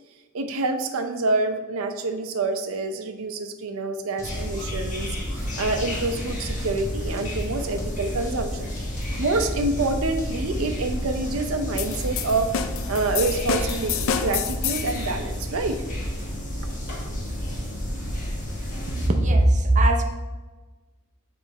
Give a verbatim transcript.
It helps conserve natural resources, reduces greenhouse gas emissions, uh, improves food security, and promotes ethical consumption. Most importantly, it encourages a mindset of uh, responsibility, gratitude, and balance, right? Yes, as